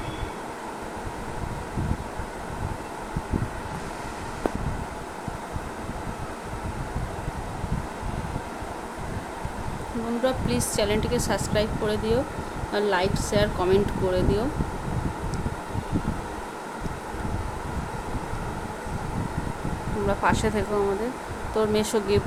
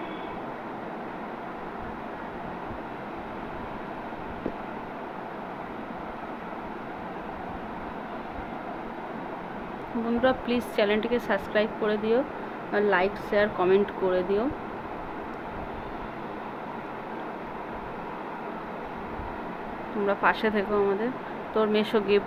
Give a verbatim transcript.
বন্ধুরা প্লিজ চ্যানেলটিকে সাবস্ক্রাইব করে দিও আর লাইক শেয়ার কমেন্ট করে দিও। তোমরা পাশে থেকো আমাদের। তোর মেশো গিফট